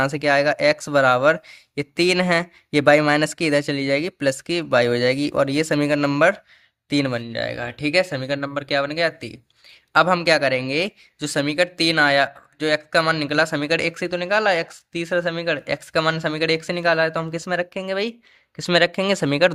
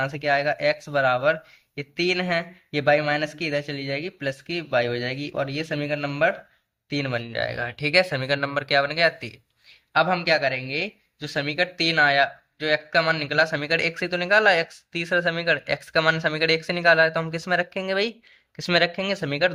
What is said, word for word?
यहाँ से क्या आएगा, एक्स बराबर ये तीन है, ये बाई माइनस की इधर चली जाएगी, प्लस की बाई हो जाएगी, और ये समीकरण नंबर तीन बन जाएगा। ठीक है, समीकरण नंबर क्या बन गया, तीन। अब हम क्या करेंगे, जो समीकरण तीन आया, जो एक्स का मान निकला, समीकरण एक से तो निकाला, एक्स तीसरा समीकरण एक्स का मान समीकरण एक से निकाला है, तो हम किस में रखेंगे भाई, किस में रखेंगे, समीकरण